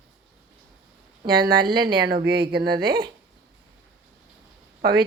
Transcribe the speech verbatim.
ഞാൻ നല്ലെണ്ണയാണ് ഉപയോഗിക്കുന്നത്. പവി